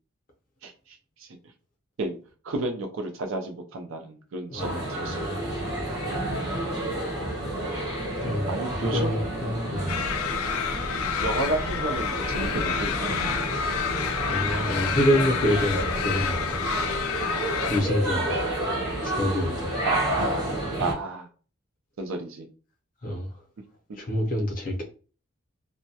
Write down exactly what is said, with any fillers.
이제 예 흡연 욕구를 자제하지 못한다는 그런 지적을 들었습니다. 음 많이 요즘 그러셨군요. 영화 같은 거는 뭐 재밌게 보고 있나요? 음 흡연 욕구에 대한 그런 유서가 주어집니다. 아. 어떤 소리지? 어. 음. 주목이 형도 재밌게